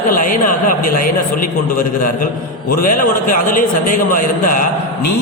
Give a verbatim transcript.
லைனாக அப்படி லைனாக சொல்லி கொண்டு வருகிறார்கள். ஒருவேளை உனக்கு அதிலே சந்தேகமாக இருந்தால் நீ